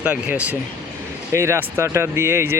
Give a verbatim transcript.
রাস্তা ঘেঁষে এই রাস্তাটা দিয়ে এই যে